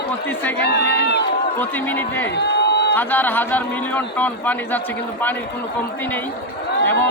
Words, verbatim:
প্রতি সেকেন্ডে প্রতি মিনিটে হাজার হাজার মিলিয়ন টন পানি যাচ্ছে, কিন্তু পানির কোনো কমতি নেই এবং